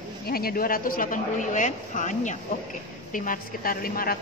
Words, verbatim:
Ini hanya dua ratus delapan puluh yuan hanya. Oke, okay. sekitar lima ratus